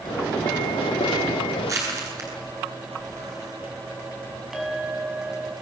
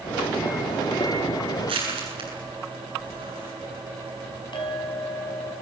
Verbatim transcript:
(no speech)